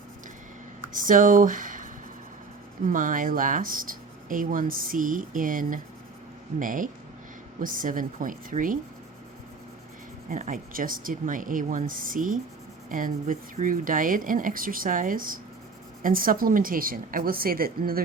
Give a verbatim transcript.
So my last A one C in May was seven point three, and I just did my A one C, and with through diet and exercise and supplementation. I will say that another